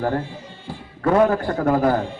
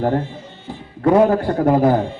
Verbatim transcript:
ಗೃಹ ರಕ್ಷಕ ದಳದ